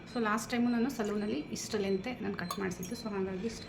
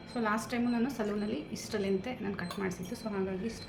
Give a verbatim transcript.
So last time ನಾನು ಸಲೂನಲ್ಲಿ ಇಷ್ಟಲೆಂತೆ ನಾನು cut ಮಾಡಿಸಿದ್ದು. ಸೊ ಹಾಗಾಗಿ